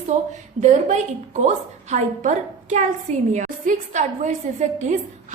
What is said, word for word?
so thereby it causes hypercalcemia. The sixth adverse effect is